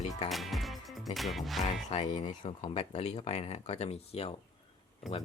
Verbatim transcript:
บริการนะฮะในส่วนของการใส่ในส่วนของแบตเตอรี่เข้าไปนะฮะก็จะมีเขี้ยว